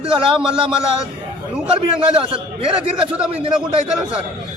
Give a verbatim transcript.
మళ్ళా మళ్ళా లోకల్ బియ్యం కాదు అసలు వేరే దీర్ఘ చూద్దాం తినకుండా అవుతాను సార్.